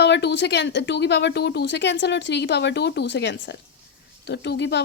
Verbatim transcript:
power to से to की power to to से कैंसिल और थ्री की पावर टू टू से कैंसिल, तो टू की पावर